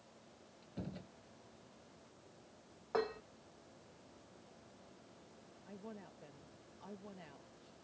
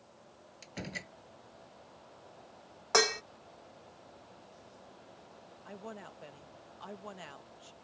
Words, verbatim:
I won out, Benny. I won out.